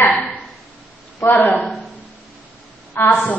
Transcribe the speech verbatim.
पर आसो